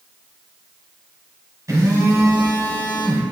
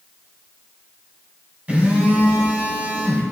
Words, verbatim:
(no speech)